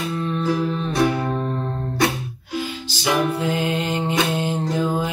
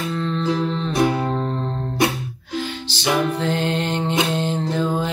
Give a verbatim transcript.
Something